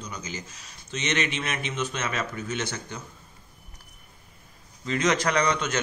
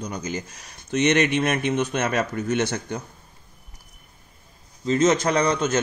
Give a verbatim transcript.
दोनों के लिए। तो ये रही ड्रीमलैंड टीम दोस्तों, यहाँ पे आप रिव्यू ले सकते हो। वीडियो अच्छा लगा तो